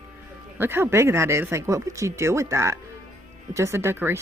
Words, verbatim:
Look how big that is. Like, what would you do with that? Just a decoration.